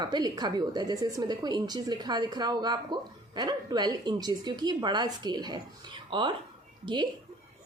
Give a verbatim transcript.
यहाँ पे लिखा भी होता है। जैसे इसमें देखो इंचेस लिखा दिख रहा होगा आपको, है ना, ट्वेल्व इंचेस, क्योंकि ये बड़ा स्केल है और ये